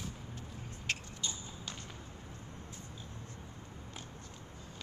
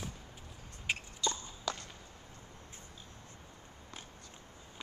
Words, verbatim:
(no speech)